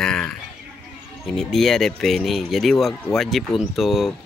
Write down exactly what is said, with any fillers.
Nah, ini dia D P ini. Jadi wajib untuk